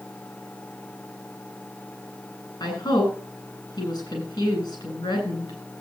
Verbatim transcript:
I hope he was confused and reddened.